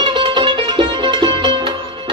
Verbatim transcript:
(no speech)